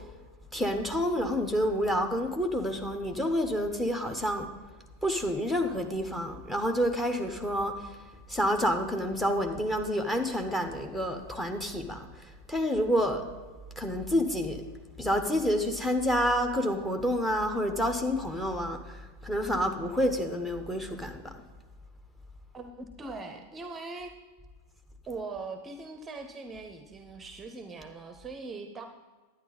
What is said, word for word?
填充，然后你觉得无聊跟孤独的时候，你就会觉得自己好像不属于任何地方，然后就会开始说想要找个可能比较稳定让自己有安全感的一个团体吧。但是如果可能自己比较积极的去参加各种活动啊，或者交新朋友啊，可能反而不会觉得没有归属感吧。嗯，对，因为我毕竟在这边已经十几年了，所以当